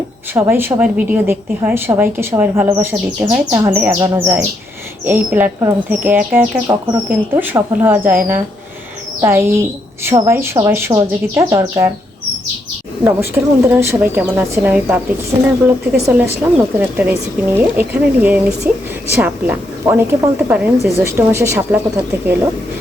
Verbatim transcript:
সবাই সবার ভিডিও দেখতে হয়, সবাইকে সবার ভালোবাসা দিতে হয়, তাহলে এগোনো যায়। এই প্ল্যাটফর্ম থেকে একা একা কখনো কিন্তু সফল হওয়া যায় না, তাই সবাই সবার সহযোগিতা দরকার। নমস্কার বন্ধুরা, সবাই কেমন আছেন? আমি পাপড়ি কিচেনের ব্লগ থেকে চলে আসলাম নতুন একটা রেসিপি নিয়ে। এখানে নিয়ে এনেছি শাপলা। অনেকে বলতে পারেন যে জ্যৈষ্ঠ মাসে শাপলা কোথা থেকে এলো।